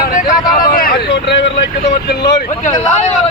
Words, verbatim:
Auto డ్రైవర్ల ఐక్యత వర్ధిల్లాలి.